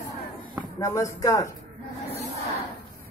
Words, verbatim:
नमस्कार।